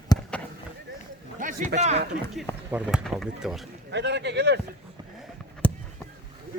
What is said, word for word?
Var var, kabiliyet de var.